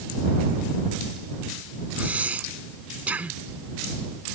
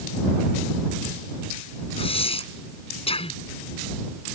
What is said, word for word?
(no speech)